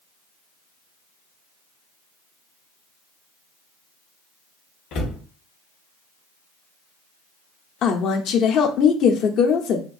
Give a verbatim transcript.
I want you to help me give the girls a